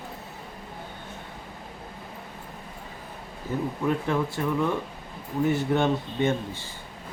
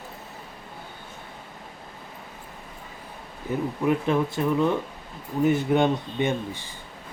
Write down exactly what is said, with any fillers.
এর উপরেরটা হচ্ছে হলো উনিশ গ্রাম বিয়াল্লিশ।